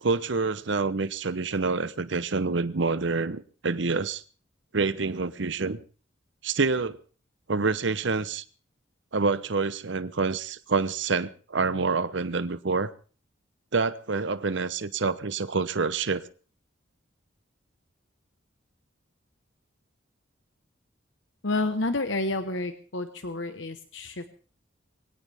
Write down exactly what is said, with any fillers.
Cultures now mix traditional expectation with modern ideas, creating confusion. Still, conversations about choice and cons- consent are more open than before. That que- openness itself is a cultural shift. Well, another area where culture is shift